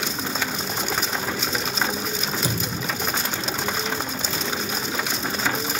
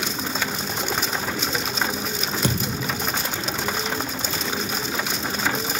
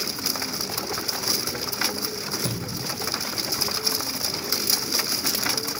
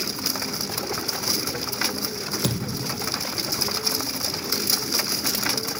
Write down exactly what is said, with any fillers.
(no speech)